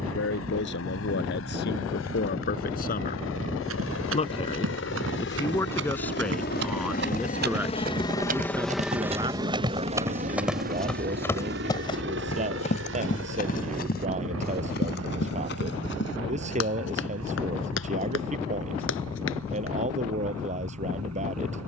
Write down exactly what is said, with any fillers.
the very bosom of what had seemed before a perfect summer. "Look, Harry, if you were to go straight on in this direction, you'd come to a labyrinth of hard-to walk or swing your sledge." "Thanks," said Hugh, drawing a telescope from his pocket. "This hill is henceforth Geography Point, and all the world lies round about it.